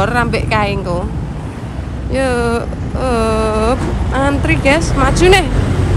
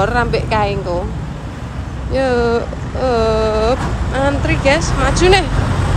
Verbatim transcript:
Rambek kaengku. Ya, uh, antri guys, maju nih.